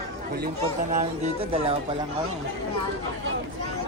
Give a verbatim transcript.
Huling punta namin dito, dalawa pa lang kami.